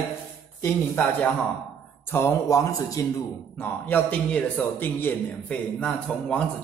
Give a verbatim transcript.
叮咛大家哈，从网址进入啊，要订阅的时候订阅免费，那从网址